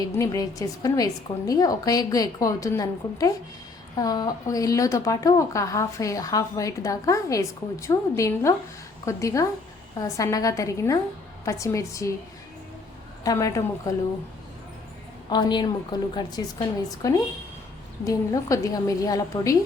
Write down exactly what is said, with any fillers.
ఎగ్ని break చేసుకొని వేసుకోండి. ఒక ఎగ్ ఎక్కువ అవుతుంది అనుకుంటే ఎల్లోతో పాటు ఒక హాఫ్ హాఫ్ వైట్ దాకా వేసుకోవచ్చు. దీనిలో కొద్దిగా సన్నగా తరిగిన పచ్చిమిర్చి, టమాటో ముక్కలు, ఆనియన్ ముక్కలు కట్ చేసుకొని వేసుకొని దీనిలో కొద్దిగా మిరియాల పొడి,